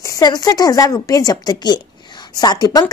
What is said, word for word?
सड़सठ हजार रूपए जब्त किए। साथ ही